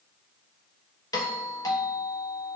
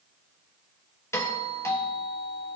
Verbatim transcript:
(no speech)